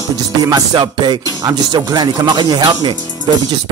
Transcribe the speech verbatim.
but just being myself, babe. I'm just so glenny. Come on, can you help me? Baby, just